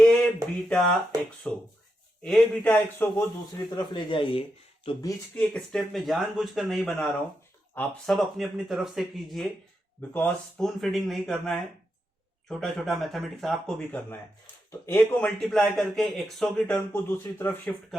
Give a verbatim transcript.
ए beta एक्सो, ए beta एक्सो को दूसरी तरफ ले जाइए। तो बीच की एक स्टेप में जानबूझकर नहीं बना रहा हूं, आप सब अपनी अपनी तरफ से कीजिए, बिकॉज स्पून फीडिंग नहीं करना है, छोटा छोटा मैथमेटिक्स आपको भी करना है। तो ए को मल्टीप्लाई करके एक्सो की टर्म को दूसरी तरफ शिफ्ट कर